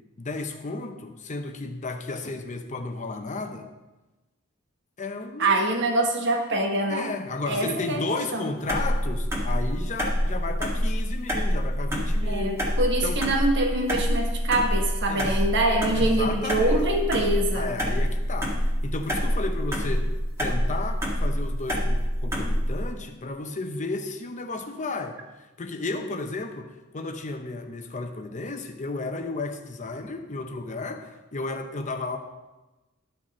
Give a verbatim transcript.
dez conto, sendo que daqui a seis meses pode não rolar nada, é um... Aí o negócio já pega, né? É. Agora, Essa se ele tem dois contratos, aí já, já vai para quinze mil, já vai para vinte mil. É, por isso então, que ainda não teve um investimento de cabeça, sabe? Ele ainda é um engenheiro de outra empresa. É, aí é que tá. Então, por isso que eu falei para você tentar fazer os dois concomitantes para você ver se o negócio vai. Porque eu, por exemplo, quando eu tinha minha, minha escola de polidense, eu era U X designer em outro lugar, eu, era, eu dava